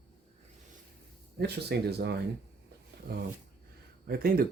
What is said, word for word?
Interesting design. Uh, I think the